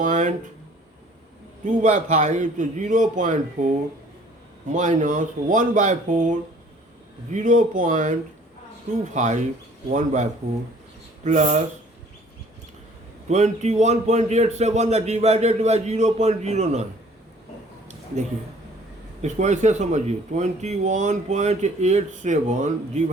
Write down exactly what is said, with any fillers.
Point two by five तो zero point four minus one by four zero point two five one by four plus twenty one point eight seven divided by zero point zero nine. देखिए इसको ऐसे समझिए, twenty one point eight seven